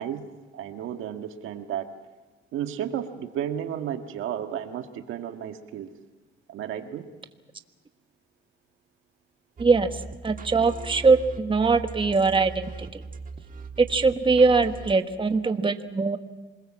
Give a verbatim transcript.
Nice, I know they understand that. Instead of depending on my job, I must depend on my skills. Am I right, bro? Yes, a job should not be your identity. It should be your platform to build more.